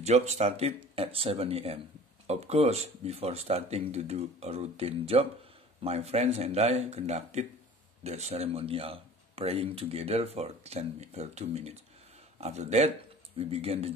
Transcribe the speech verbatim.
Job started at seven A M Of course, before starting to do a routine job, my friends and I conducted the ceremonial praying together for ten or two minutes. After that, we began the